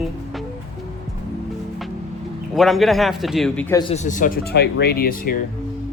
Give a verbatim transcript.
What I'm gonna have to do, because this is such a tight radius here,